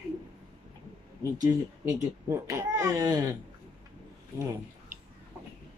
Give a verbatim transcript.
你这你这嗯嗯嗯。